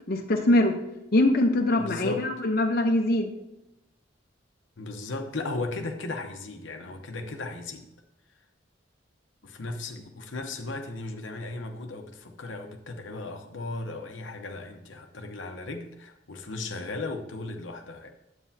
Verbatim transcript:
نستثمره، يمكن تضرب معانا بالظبط. والمبلغ يزيد. بالظبط، لا هو كده كده هيزيد، يعني هو كده كده هيزيد. وفي نفس ال... وفي نفس الوقت انت مش بتعملي اي مجهود او بتفكري او بتتابعي بقى اخبار او اي حاجه، لا انت حاطه رجل على رجل والفلوس شغاله وبتولد لوحدها يعني.